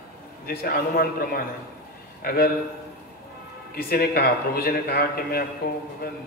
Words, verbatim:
जैसे अनुमान प्रमाण है, अगर किसी ने कहा, प्रभु जी ने कहा कि मैं आपको अगर